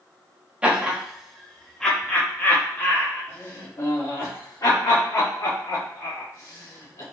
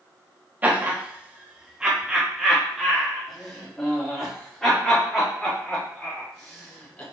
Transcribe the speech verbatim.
Uh,